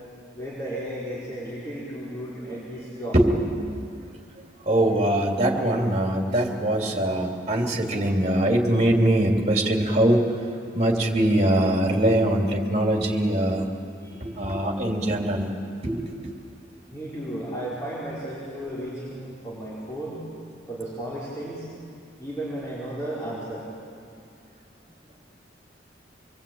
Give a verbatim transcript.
where the A I gets a little too good at his job. Oh, uh, that one, uh, that was uh, unsettling. Uh, it made me question how much we uh, rely on technology uh, uh, in general. Me too. I find myself uh, reaching for my phone for the smallest things, even when I know the answer.